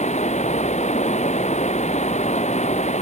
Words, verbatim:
(no speech)